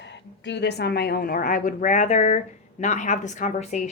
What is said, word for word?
do this on my own, or I would rather not have this conversation